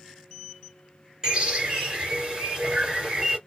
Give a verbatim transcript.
(no speech)